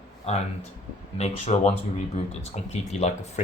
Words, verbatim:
and make sure once we reboot, it's completely like a free